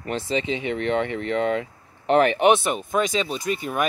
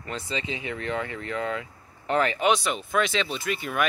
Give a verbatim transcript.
One second, here we are, here we are. All right, also, for example, drinking, right?